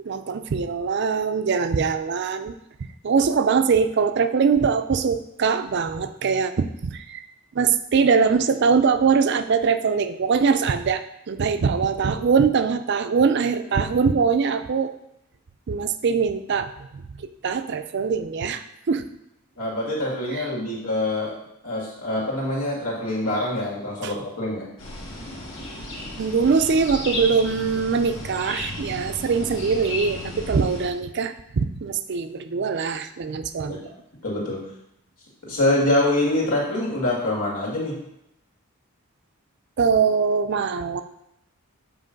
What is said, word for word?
Nonton film, jalan-jalan. Aku suka banget sih, kalau traveling tuh aku suka banget, kayak mesti dalam setahun tuh aku harus ada traveling, pokoknya harus ada. Entah itu awal tahun, tengah tahun, akhir tahun, pokoknya aku mesti minta kita traveling ya. Nah, berarti travelingnya lebih ke eh, apa namanya traveling bareng ya, bukan solo traveling ya? Dulu sih waktu belum menikah ya sering sendiri, tapi kalau udah nikah mesti berdua lah dengan suami. Betul betul. Sejauh ini traveling udah ke mana aja nih? Ke Malang,